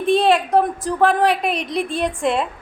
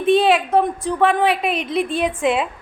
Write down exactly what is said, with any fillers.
দিয়ে একদম চুবানো একটা ইডলি দিয়েছে।